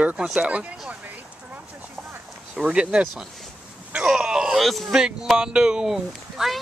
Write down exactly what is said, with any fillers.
Eric wants that one? One so we're getting this one. Oh, this big Mondo.